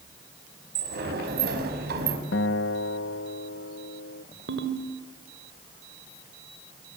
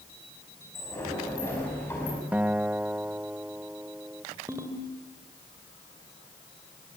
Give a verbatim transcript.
(no speech)